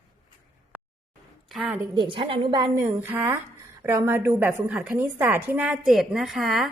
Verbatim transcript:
ค่ะเด็กๆชั้นอนุบาลหนึ่งคะเรามาดูแบบฝึกหัดคณิตศาสตร์ที่หน้าเจ็ดนะคะ